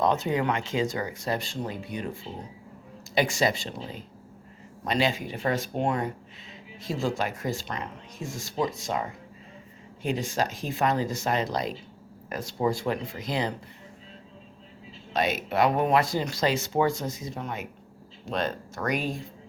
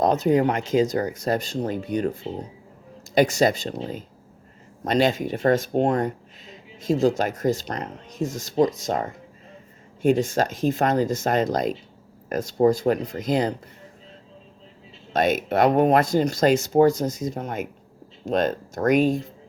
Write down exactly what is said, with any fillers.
All three of my kids are exceptionally beautiful. Exceptionally. My nephew, the firstborn, he looked like Chris Brown. He's a sports star. He decided, he finally decided, like, that sports wasn't for him. Like, I've been watching him play sports since he's been, like, what, three,